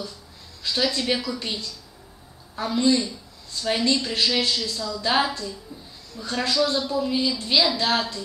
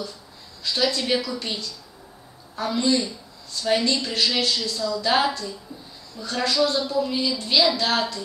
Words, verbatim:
что тебе купить? А мы, с войны пришедшие солдаты, мы хорошо запомнили две даты.